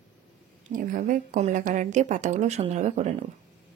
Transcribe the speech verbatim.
এভাবে কমলা কালার দিয়ে পাতাগুলো সুন্দরভাবে করে নেব।